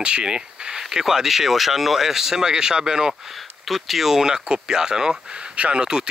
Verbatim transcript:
che qua dicevo c'hanno, eh, sembra che ci abbiano tutti una accoppiata, no? C'hanno tutti